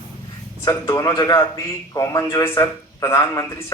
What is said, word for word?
sir दोनों जगह अभी कॉमन जो है सर प्रधानमंत्री